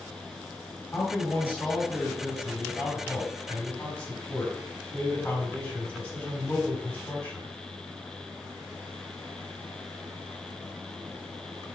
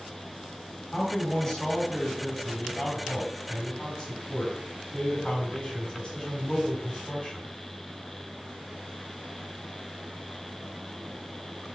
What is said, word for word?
How can one solve their objective without help and without support in the foundations of such a noble construction?